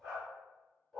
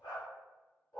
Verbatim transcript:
(no speech)